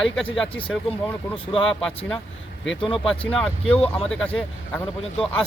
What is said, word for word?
তারই কাছে যাচ্ছি সেরকম ভাবে কোনো সুরাহা পাচ্ছি না, বেতনও পাচ্ছি না, আর কেউ আমাদের কাছে এখনো পর্যন্ত